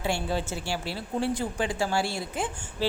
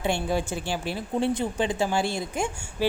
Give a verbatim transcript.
எங்கே வச்சுருக்கேன் அப்படின்னு குனிஞ்சு உப்பு எடுத்த மாதிரி இருக்குது.